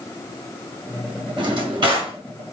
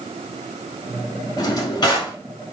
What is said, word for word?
(no speech)